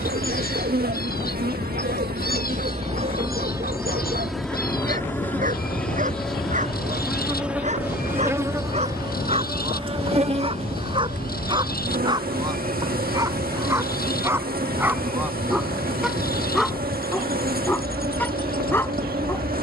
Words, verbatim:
(no speech)